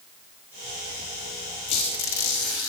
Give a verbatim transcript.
(no speech)